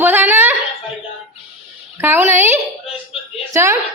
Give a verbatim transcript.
પોતાના ખાવું નહીં ચમ